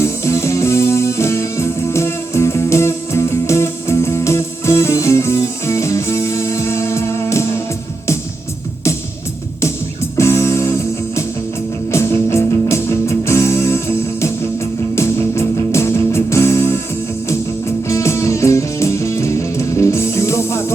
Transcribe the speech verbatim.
(no speech)